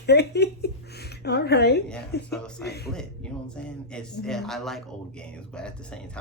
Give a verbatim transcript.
Okay. All right. Yeah, so it's like lit. You know what I'm saying? It's mm-hmm. it, I like old games, but at the same time,